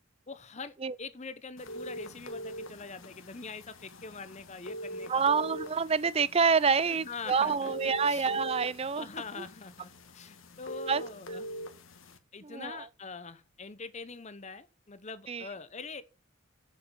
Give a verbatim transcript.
वो हर जी। एक मिनट के अंदर पूरा रेसिपी बता के चला जाता है कि धनिया ऐसा फेंक के मारने का, ये करने का। हाँ, हाँ, मैंने देखा है राइट हाँ, वाओ! हाँ। याह याह आई नो। अब मस्त। तो इतना हाँ। अ, एंटरटेनिंग बंदा है मतलब अ, जी। अरे!